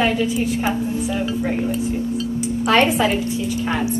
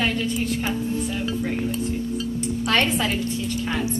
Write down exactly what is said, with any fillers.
I decided to teach cats instead of regular students. I decided to teach cats